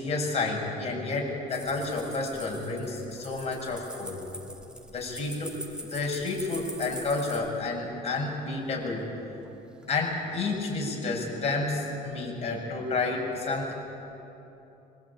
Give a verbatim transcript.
Yes, sign, and yet the culture festival brings so much of food. The street, the street food and culture and unbeatable, and each visitor tempts me uh, to try something